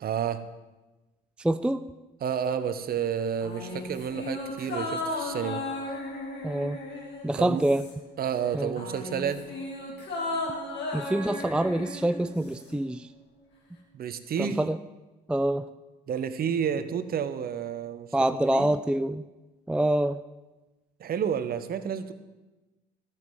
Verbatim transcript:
اه شفته؟ اه اه بس آه مش I فاكر منه حاجات feel كتير شفته في السينما. اه، طب دخلته يعني. اه, آه طب ايوه. ومسلسلات؟ في مسلسل عربي لسه شايف اسمه برستيج. كان برستيج؟ طالع. اه. ده اللي فيه توتة و- ومصطفى وعبد غريب. العاطي و... اه. حلو ولا سمعت ناس بتقول؟